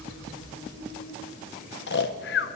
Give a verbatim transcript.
(no speech)